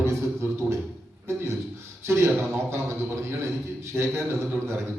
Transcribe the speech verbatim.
പൈസ തീർത്തൂടെ എന്ന് ചോദിച്ചു. ശരിയേട്ടാ നോക്കാമെന്ന് പറഞ്ഞ് ഇയാൾ എനിക്ക് ഷേക്ക് ഹാൻഡ് എന്നിട്ട് ഇവിടെ നിന്ന് ഇറങ്ങി.